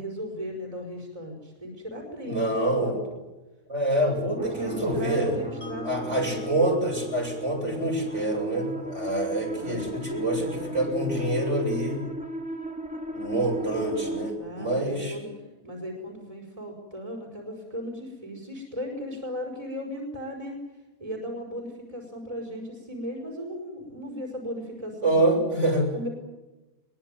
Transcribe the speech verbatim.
resolver, né, dar o restante. Tem que tirar print. Não. É, vou ter que resolver. A, as contas, as contas não esperam, né? É que a gente gosta de ficar com dinheiro ali, montante, né? Ah, mas... mas aí quando vem faltando, acaba ficando difícil. Estranho que eles falaram que iria aumentar, né? Ia dar uma bonificação pra gente esse mês, mas eu não, não vi essa bonificação. Ó,